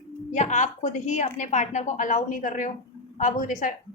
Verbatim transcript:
या आप खुद ही अपने पार्टनर को अलाउ नहीं कर रहे हो, आप वो